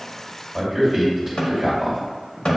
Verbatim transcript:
Wipe your feet to take your cap off.